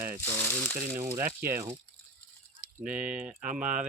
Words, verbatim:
તો એમ કરીને હું રાખી આવ્યો હું ને આમાં હવે